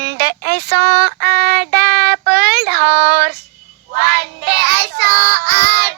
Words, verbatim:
One day I saw a dappled horse. One day I saw a